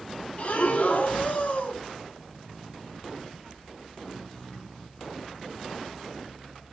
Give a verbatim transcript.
(no speech)